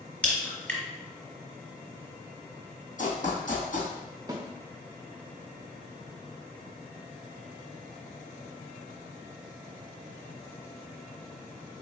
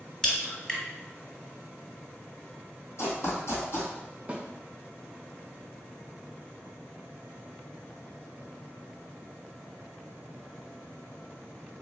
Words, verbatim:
(no speech)